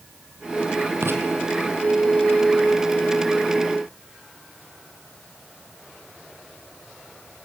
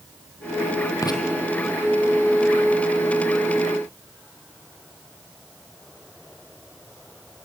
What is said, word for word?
(no speech)